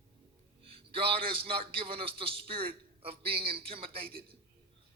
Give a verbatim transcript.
God has not given us the spirit of being intimidated.